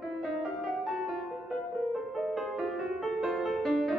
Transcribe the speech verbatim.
(no speech)